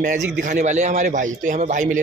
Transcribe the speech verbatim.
magic दिखाने वाले हैं हमारे भाई, तो हमें भाई मिले